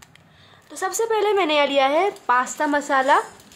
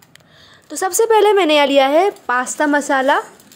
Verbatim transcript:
तो सबसे पहले मैंने यहाँ लिया है पास्ता मसाला,